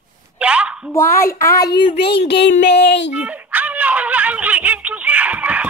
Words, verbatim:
Yeah? Why are you ringing me? I'm not ringing you.